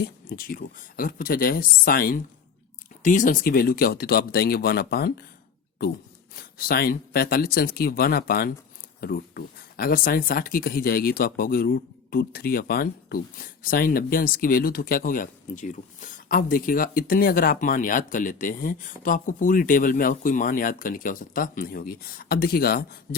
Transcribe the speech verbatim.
Zero. अगर पूछा जाए साइन तीस अंश की वैल्यू क्या होती है तो आप बताएंगे वन अपान टू। साइन पैंतालीस अंश की वन अपान रूट टू। अगर साइन साठ की कही जाएगी तो आप कहोगे root two three upon two. Sign नब्बे अंश की वैल्यू तो क्या कहोगे आप जीरो। अब देखिएगा इतने अगर आप मान याद कर लेते हैं तो आपको पूरी टेबल में और कोई मान याद करने की आवश्यकता नहीं होगी। अब देखिएगा